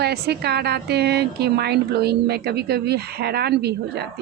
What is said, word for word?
ऐसे कार्ड आते हैं कि माइंड ब्लोइंग, मैं कभी कभी हैरान भी हो जाती हूँ।